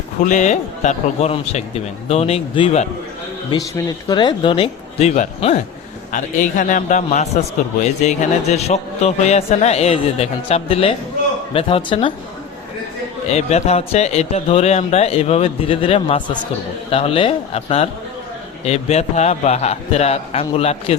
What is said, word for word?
খুলে তারপর গরম সেক দিবেন দৈনিক দুইবার, বিশ মিনিট করে দৈনিক দুইবার। হ্যাঁ, আর এইখানে আমরা মাসাজ করব। এই যে এখানে যে শক্ত হয়ে আছে না, এই যে দেখেন চাপ দিলে ব্যথা হচ্ছে না, এই ব্যথা হচ্ছে, এটা ধরে আমরা এভাবে ধীরে ধীরে মাসাজ করব। তাহলে আপনার এই ব্যথা বা হাতের আঙ্গুল আটকে